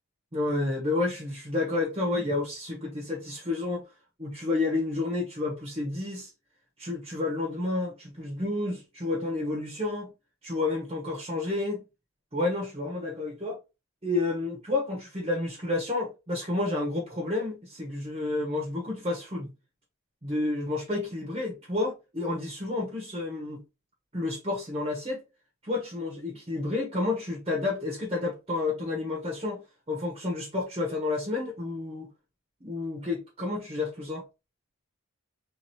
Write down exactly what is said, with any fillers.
Ouais, ben ouais, je, suis je suis d'accord avec toi. Ouais, il y a aussi ce côté satisfaisant où tu vas y aller une journée, tu vas pousser dix, tu, tu vas le lendemain, tu pousses douze, tu vois ton évolution, tu vois même ton corps changer. Ouais, non, je suis vraiment d'accord avec toi. Et euh, toi, quand tu fais de la musculation, parce que moi j'ai un gros problème, c'est que je mange beaucoup de fast-food. De, je mange pas équilibré. Toi, et on dit souvent en plus, euh, le sport c'est dans l'assiette. Toi, tu manges équilibré. Comment tu t'adaptes? Est-ce que tu adaptes ton, ton alimentation en fonction du sport que tu vas faire dans la semaine ou, ou que- comment tu gères tout ça?